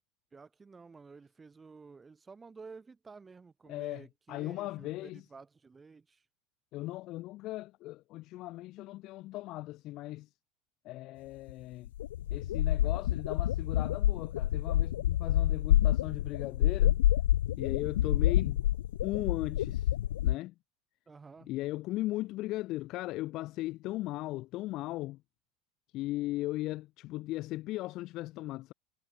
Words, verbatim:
Pior que não, mano. Ele fez o. Ele só mandou eu evitar mesmo É, comer aí uma queijo, vez, derivados de leite. eu não, eu nunca, eh, ultimamente eu não tenho tomado assim, mas é, esse negócio ele dá uma segurada boa, cara. Teve uma vez que eu fui fazer uma degustação de brigadeiro e aí eu tomei um antes, né? Aham. E aí eu comi muito brigadeiro. Cara, eu passei tão mal, tão mal, que eu ia, tipo, ia ser pior se eu não tivesse tomado,